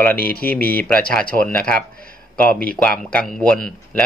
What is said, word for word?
กรณีที่มีประชาชนนะครับก็มีความกังวลและ